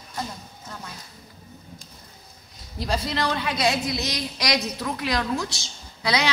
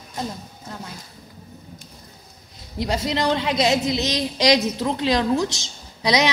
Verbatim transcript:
انا انا معاك. يبقى فين اول حاجه؟ ادي الايه؟ ادي تروكليار نوتش، هلاقي